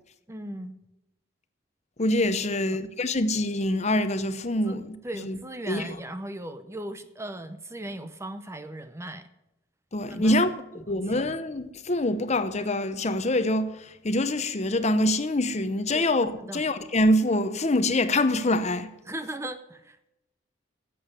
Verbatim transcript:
嗯，估计也是一个是基因，二一个是父资母就对有是资源，培养。然后有有呃资源有方法有人脉，对，你像我们父母不搞这个，小时候也就也就是学着当个兴趣。你真有真有是的，天赋，父母其实也看不出来。